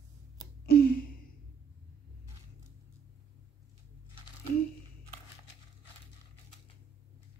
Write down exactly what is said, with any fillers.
(no speech)